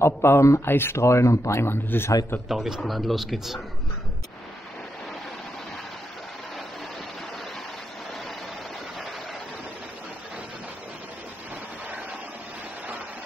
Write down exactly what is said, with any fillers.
Abbauen, Eisstrahlen und Däumen. Das ist heute der Tagesplan. Los geht's.